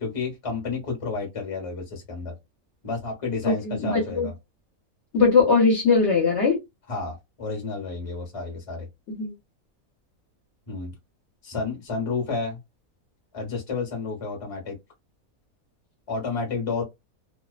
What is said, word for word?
क्योंकि कंपनी खुद प्रोवाइड कर रही है सर्विसेज के अंदर, बस आपके डिजाइन का चार्ज होगा। बट वो ओरिजिनल रहेगा राइट? हाँ ओरिजिनल रहेंगे वो सारे के सारे। हम्म सन सनरूफ है, एडजस्टेबल सनरूफ है, ऑटोमेटिक ऑटोमेटिक डोर